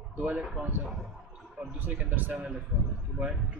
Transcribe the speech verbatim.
दो इलेक्ट्रॉन्स हैं और दूसरे के अंदर सेवन इलेक्ट्रॉन है, तो बाय